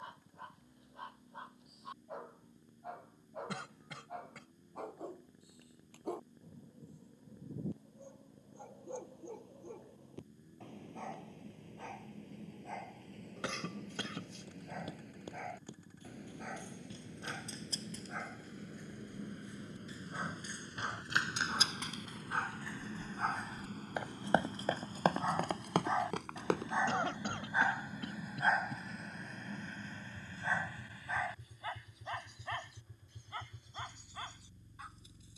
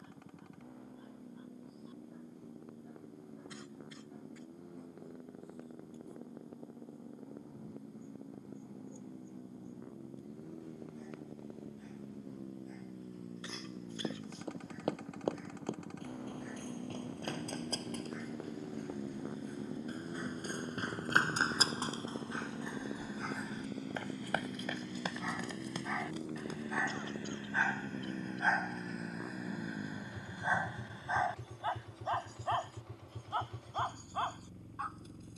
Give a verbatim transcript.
(no speech)